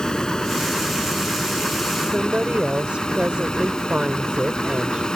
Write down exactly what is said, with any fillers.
Somebody else presently finds it and